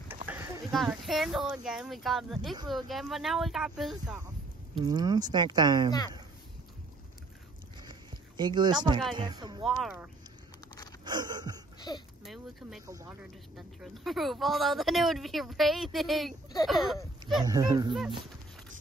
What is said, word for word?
We got our candle again. We got the igloo again, but now we got Biscoff. Mmm, snack time. Snack. Igloo now snack time. Now we gotta get some water. Maybe we could make a water dispenser in the roof, although then it would be raining.